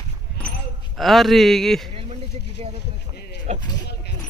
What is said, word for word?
अरे